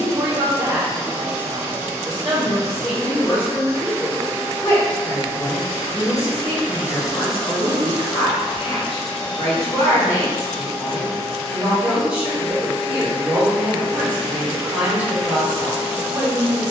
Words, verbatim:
Worry about that. The study looks to see who works for who. Quick, credit point. Whose signature wants a whoopee hot cash? Right to our names, people. Your phone should do. Here, roll the hammer once and then climb to the top shelf. What do you